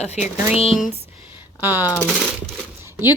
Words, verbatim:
of your greens. Um, you